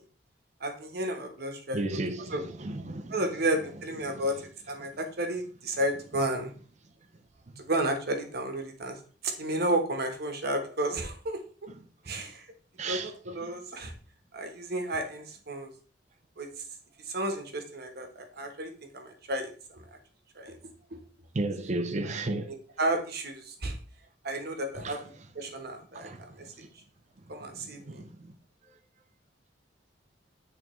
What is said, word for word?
I've been hearing about blood stripe, Yes, but yes. because of because of the way I've been telling me about it, I might actually decide to go and to go and actually download it, and s- it may not work on my phone, sha, because because most followers are using high end phones. But it's, if it sounds interesting like that, I I actually think I might try it. I might actually try it. Yes, So yes, yes. if I have issues, I know that I have a professional that I can message to come and save me.